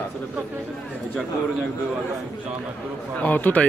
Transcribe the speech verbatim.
Górniak była, grzana grupa. O, tutaj